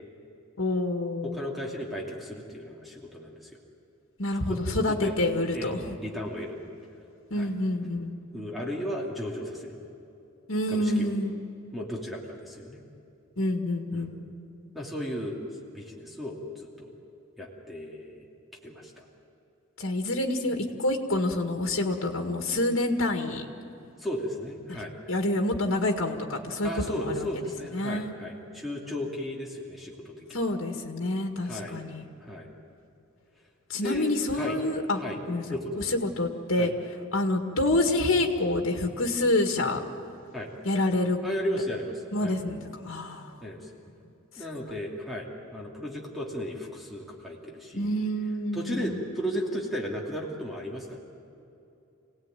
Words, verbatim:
おお。他の会社に売却するっていうのが仕事なんですよ。なるほど、育てて売ると。リターンを得る。うんうんうん。あるいは上場させる。株式を。もうどちらかですよね。うんうんうん。まあそういうビジネスをずっとやってきてました。じゃあいずれにせよ一個一個のそのお仕事がもう数年単位。そうですね。はい。あるいはもっと長いかもとかそういうこともあるわけですね。はいはい。中長期ですよね、仕事的に。そうですね、確かに。はい。ちなみにそういうあ、ごめんなさい、お仕事ってあの同時並行で複数社やられる。あ、やりますやります。そうですね。ああ。やります。なので、はい、あのプロジェクトは常に複数抱えてるし、途中でプロジェクト自体がなくなることもありますから。